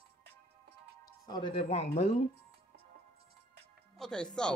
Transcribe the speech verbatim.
so that it won't move. Okay, so